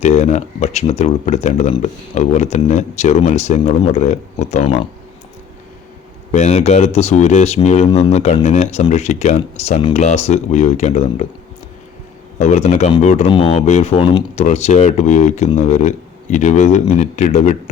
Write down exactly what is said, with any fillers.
തേന ഭക്ഷണത്തിൽ ഉൾപ്പെടുത്തേണ്ടതുണ്ട്. അതുപോലെ തന്നെ ചെറു മത്സ്യങ്ങളും വളരെ ഉത്തമമാണ്. വേനൽക്കാലത്ത് സൂര്യരശ്മികളിൽ നിന്ന് കണ്ണിനെ സംരക്ഷിക്കാൻ സൺഗ്ലാസ് ഉപയോഗിക്കേണ്ടതുണ്ട്. അതുപോലെ തന്നെ കമ്പ്യൂട്ടറും മൊബൈൽ ഫോണും തുടർച്ചയായിട്ട് ഉപയോഗിക്കുന്നവർ ഇരുപത് മിനിറ്റ് ഇടവിട്ട്